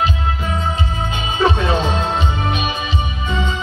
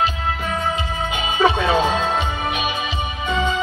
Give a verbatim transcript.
Pero